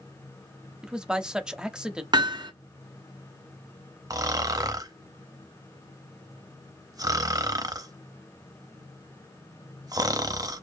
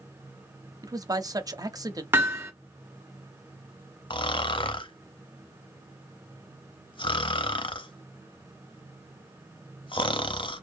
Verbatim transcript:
It was by such accident.